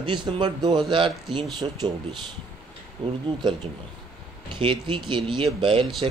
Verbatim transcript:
हदीस नंबर दो हज़ार तीन सौ चौबीस उर्दू तर्जुमा। खेती के लिए बैल से